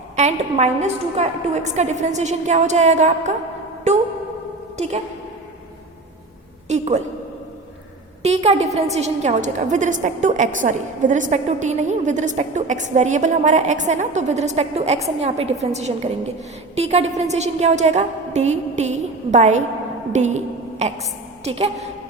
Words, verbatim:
And minus two का to x का differentiation क्या हो जाएगा आपका टू, ठीक है, इक्वल t का डिफ्रेंसिएशन क्या हो जाएगा with respect to x, sorry with respect to t नहीं, with respect to x, variable हमारा x है ना, तो विद रिस्पेक्ट टू x हम यहाँ पे डिफ्रेंसिएशन करेंगे। t का डिफ्रेंसिएशन क्या हो जाएगा dt बाय dx, ठीक है।